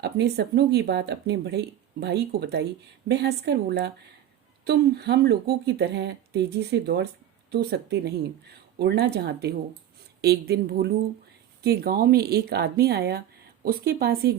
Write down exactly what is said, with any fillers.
अपने सपनों की बात अपने बड़े भाई को बताई। वह हंसकर बोला, तुम हम लोगों की तरह तेजी से दौड़ तो सकते नहीं, उड़ना चाहते हो। एक दिन भोलू के गांव में एक आदमी आया। उसके पास एक